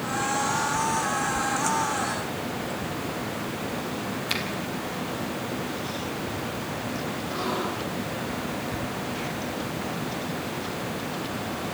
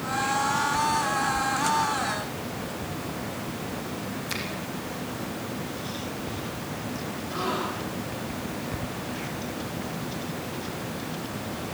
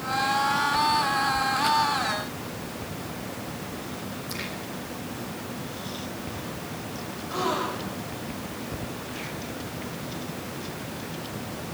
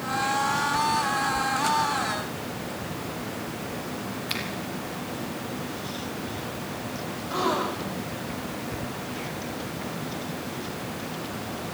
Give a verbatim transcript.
(no speech)